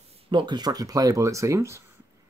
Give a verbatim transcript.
Not constructed playable, it seems.